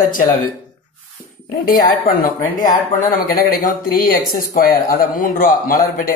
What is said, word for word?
செலவு ரெண்டையும் ஆட் பண்ணோம். ரெண்டையும் ஆட் பண்ணா நமக்கு என்ன கிடைக்கும்? Three X square. அதை மூணு ரூபா மலர்பேட்டை